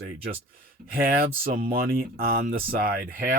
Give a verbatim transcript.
estate. Just have some money on the side. Have